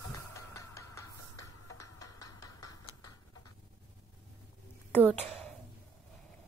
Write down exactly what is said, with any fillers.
Gut.